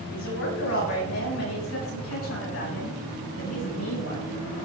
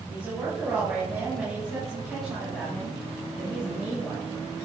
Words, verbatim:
He's a worker all right, man, but he's got some catch on about him. But he's a mean one.